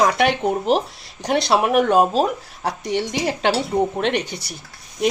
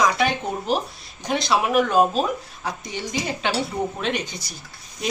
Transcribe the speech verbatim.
আটায় করব। এখানে সামান্য লবণ আর তেল দিয়ে একটা আমি ডো করে রেখেছি।